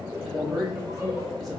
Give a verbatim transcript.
Forward is a